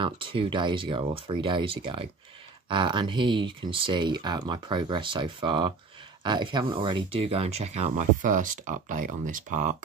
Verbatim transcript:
about two days ago or three days ago. Uh, and here you can see uh, my progress so far. Uh, if you haven't already, do go and check out my first update on this park.